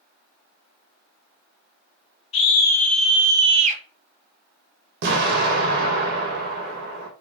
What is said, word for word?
(no speech)